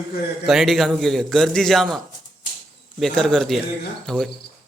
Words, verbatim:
Kennedy घालून गेले गर्दी जाम बेकार गर्दी आहे होय